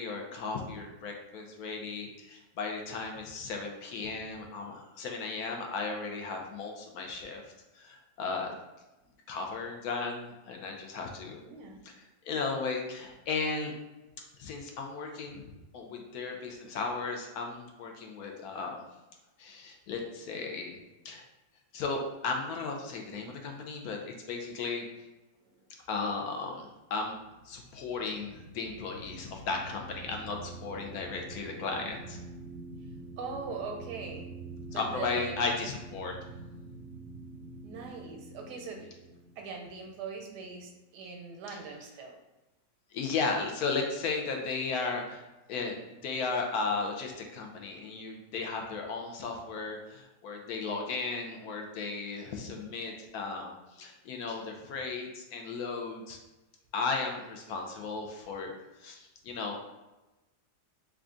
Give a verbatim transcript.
or coffee or breakfast ready. By the time it's seven p m, um, seven a m, I already have most of my shift uh, covered, done, and I just have to, Yeah. you know, wait. And since I'm working o- with their business hours, I'm working with, um, let's say, so I'm not allowed to say the name of the company, but it's basically um, I'm supporting the employees of that company. I'm not supporting directly the clients. So I'm But providing the I T support. Yeah, so let's say that they are uh, they are a logistic company, and you they have their own software where they log in, where they submit, um, you know, their freights and loads. I am responsible for, you know,